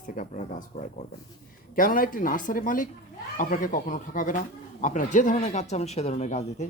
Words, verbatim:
থেকে আপনারা গাছ ক্রয় করবেন। কেননা একটি নার্সারি মালিক আপনাকে কখনো ঠকাবে না। আপনারা যে ধরনের গাছ চান সে ধরনের গাছ দিতে